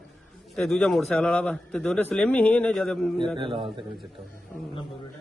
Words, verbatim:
ਤੇ ਦੂਜਾ ਮੋਟਰਸਾਈਕਲ ਵਾਲਾ ਵਾ ਤੇ ਦੋਨੇ ਸਲਿਮ ਹੀ ਨੇ ਜਦ ਲਾਲ ਤੇ ਕੋਈ ਚਿੱਟਾ।